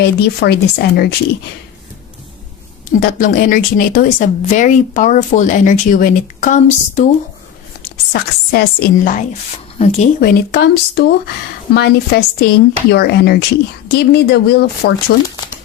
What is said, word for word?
ready for this energy. Yung tatlong energy na ito is a very powerful energy when it comes to success in life. Okay? When it comes to manifesting your energy. Give me the Wheel of Fortune.